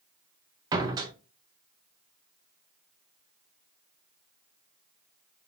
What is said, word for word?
(no speech)